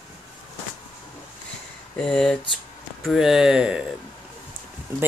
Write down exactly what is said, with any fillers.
uh, to pre